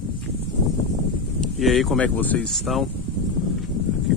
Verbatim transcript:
E aí, como é que vocês estão?